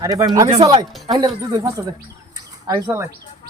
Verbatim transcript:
আরে ভাই আমি চালাই আইনা দুজন ফাঁসা দে আমি চালাই